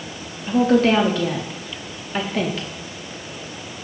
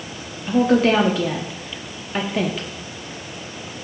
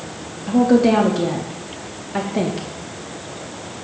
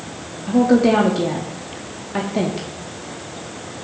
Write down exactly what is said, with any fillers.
I won't go down again. I think.